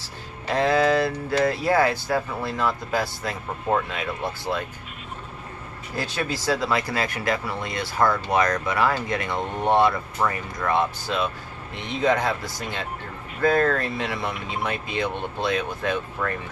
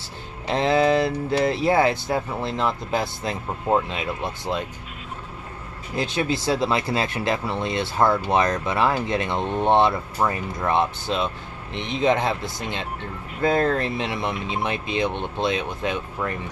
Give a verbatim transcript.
And, uh, yeah, it's definitely not the best thing for Fortnite, it looks like. It should be said that my connection definitely is hardwired, but I'm getting a lot of frame drops, so you gotta have this thing at your very minimum, and you might be able to play it without frame